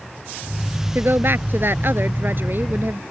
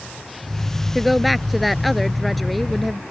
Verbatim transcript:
To go back to that other drudgery would have